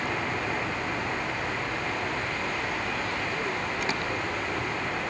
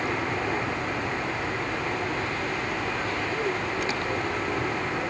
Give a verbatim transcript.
(no speech)